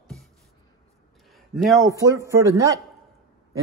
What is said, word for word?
Narrow flip for the nut.